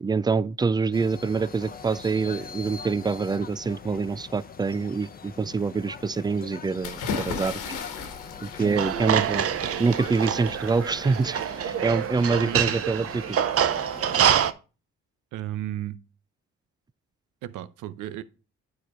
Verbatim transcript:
E então, todos os dias, a primeira coisa que faço é ir, ir um bocadinho para a varanda, sento-me ali num sofá que tenho e, e consigo ouvir os passarinhos e ver, ver as árvores. Porque é, é muito bom. Nunca tive isso em Portugal, portanto, é, um, é uma diferença pela típica. Um, epá,